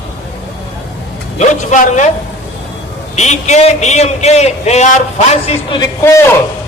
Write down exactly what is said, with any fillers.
யோசிச்சு பாருங்க. D K D M K they are fascist to the core.